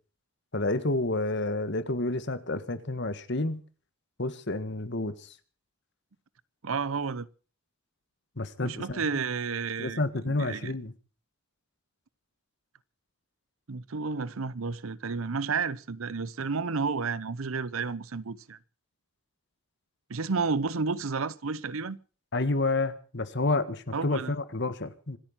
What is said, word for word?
فلقيته آه، لقيته بيقول لي سنة ألفين واتنين وعشرين بص ان البوتس. اه هو ده. بس ده مش قلت سنة ده آه، سنة آه، اتنين وعشرين. مكتوب في ألفين وحداشر تقريبا، مش عارف صدقني، بس المهم ان هو يعني هو مفيش غيره تقريبا بوسن بوتس يعني. مش اسمه بوسن بوتس ذا لاست ويش تقريبا؟ ايوه بس هو مش مكتوب هو ده. ألفين وحداشر.